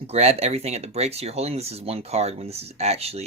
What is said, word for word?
grab everything at the break. So you're holding this as one card when this is actually